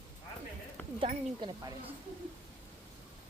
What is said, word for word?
Danny, ¿qué le parece?